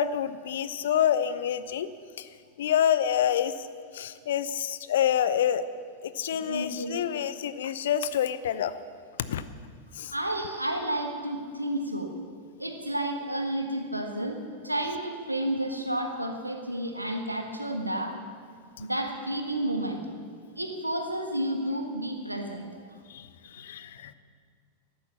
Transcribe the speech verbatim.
would be so engaging. We are uh, is is uh, uh, extremely visual storyteller. I, I like to think so. It's like a little puzzle, trying to frame the shot perfectly and capture the that fleeting moment. It forces you to be present.